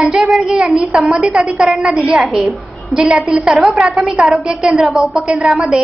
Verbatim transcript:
संजय बेळगे यांनी संबंधित अधिकाऱ्यांना दिली आहे। जिल्ह्यातील सर्व प्राथमिक आरोग्य केंद्र व उपकेंद्रामध्ये